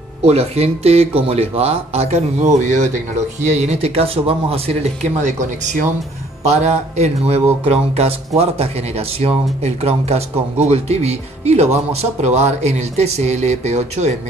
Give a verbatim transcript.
Hola gente, ¿cómo les va? Acá en un nuevo video de tecnología y en este caso vamos a hacer el esquema de conexión para el nuevo Chromecast cuarta generación, el Chromecast con Google T V, y lo vamos a probar en el T C L P ocho M